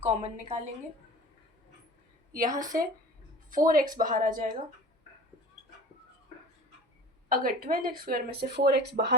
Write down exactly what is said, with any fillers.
Common निकालेंगे, यहाँ से फोर एक्स बाहर आ जाएगा। अगर ट्वेल्व एक्स स्क्वायर में से फोर एक्स बाहर